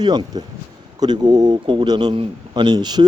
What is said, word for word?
이항 때, 그리고 고구려는 아니 시